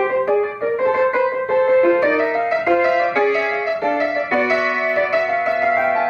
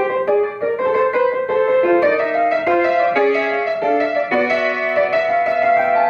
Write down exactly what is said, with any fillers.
(no speech)